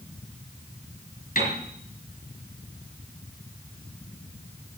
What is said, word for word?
(no speech)